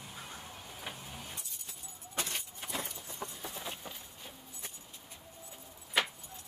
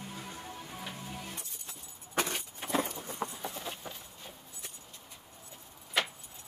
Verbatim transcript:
(no speech)